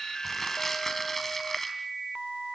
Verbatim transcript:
(no speech)